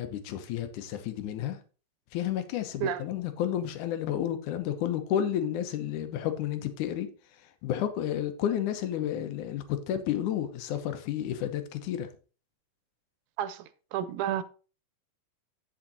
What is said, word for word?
بتشوفيها بتستفيدي منها، فيها مكاسب. نعم. الكلام ده كله مش أنا اللي باقوله، الكلام ده كله كل الناس اللي بحكم إن أنتِ بتقري، بحكم كل الناس اللي ب ال الكُتّاب بيقولوه، السفر فيه إفادات كتيرة. حصل. طب